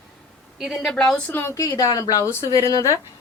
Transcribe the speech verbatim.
ഇതിന്റെ ബ്ലൗസ് നോക്കി, ഇതാണ് ബ്ലൗസ് വരുന്നത്.